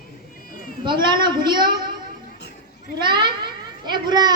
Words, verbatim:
બગલાનો ભૂર્યો પુરા એ પુરા